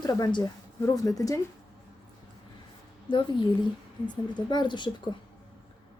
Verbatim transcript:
Jutro będzie równy tydzień do Wigilii, więc naprawdę bardzo szybko